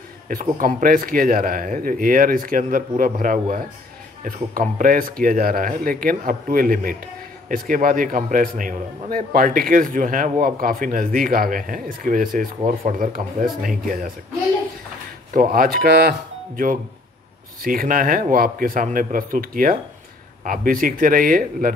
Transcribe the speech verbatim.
इसको कंप्रेस किया जा रहा है, जो एयर इसके अंदर पूरा भरा हुआ है इसको कंप्रेस किया जा रहा है, लेकिन अप टू ए लिमिट। इसके बाद ये कंप्रेस नहीं हो रहा, माने पार्टिकल्स जो हैं वो अब काफ़ी नज़दीक आ गए हैं, इसकी वजह से इसको और फर्दर कंप्रेस नहीं किया जा सकता। तो आज का जो सीखना है वो आपके सामने प्रस्तुत किया, आप भी सीखते रहिए।